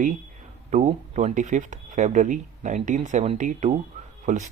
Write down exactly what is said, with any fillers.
to twenty-fifth February nineteen seventy-two full stop.